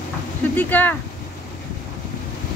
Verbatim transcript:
Sutika.